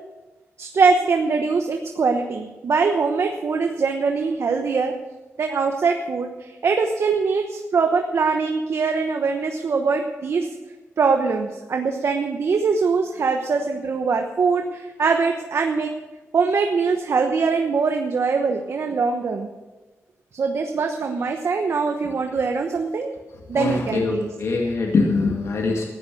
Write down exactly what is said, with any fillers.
stress can reduce its quality. While homemade food is generally healthier than outside food, it still needs proper planning, care, and awareness to avoid these problems. Understanding these issues helps us improve our food habits and make homemade meals healthier and more enjoyable in a long run. So, this was from my side. Now, if you want to add on something, then you can Okay, please. okay. At uh, my